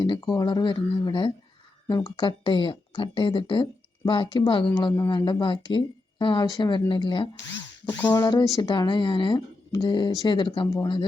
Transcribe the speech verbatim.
ഇതിൻ്റെ കോളർ വരുന്നത് ഇവിടെ നമുക്ക് കട്ട് ചെയ്യാം. കട്ട് ചെയ്തിട്ട് ബാക്കി ഭാഗങ്ങളൊന്നും വേണ്ട, ബാക്കി ആവശ്യം വരുന്നില്ല. അപ്പോൾ കോളർ വെച്ചിട്ടാണ് ഞാൻ ഇത് ചെയ്തെടുക്കാൻ പോണത്.